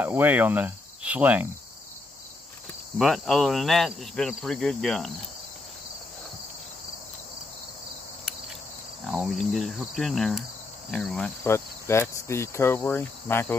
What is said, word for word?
way on the sling. But other than that, it's been a pretty good gun. Now we didn't get it hooked in there. There it went. But that's the Cobra Mac